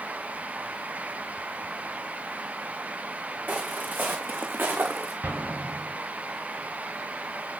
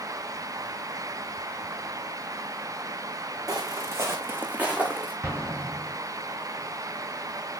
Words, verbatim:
(no speech)